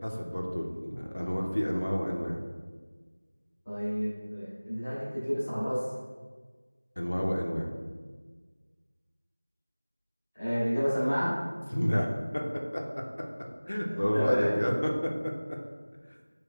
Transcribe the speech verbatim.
حسب برضو الانواع، في انواع وانواع. طيب البتاعة دي بتتلبس على الراس؟ انواع وانواع. آه، الإجابة سماعة. نعم. برافو عليك. تمام.